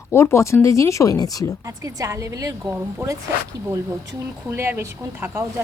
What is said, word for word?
ওর পছন্দের জিনিস ও এনেছিল। আজকে যা লেভেলের গরম পড়েছে কি বলবো, চুল খুলে আর বেশিক্ষণ থাকাও